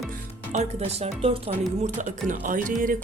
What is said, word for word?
Arkadaşlar dört tane yumurta akını ayrı yere